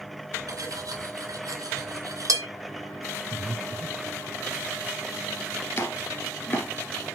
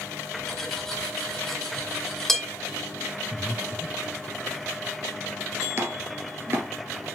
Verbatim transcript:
(no speech)